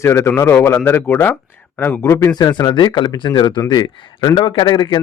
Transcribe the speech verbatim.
ఎవరైతే ఉన్నారో వాళ్ళందరికీ కూడా మనకు గ్రూప్ ఇన్సూరెన్స్ అనేది కల్పించడం జరుగుతుంది. రెండవ కేటగిరీ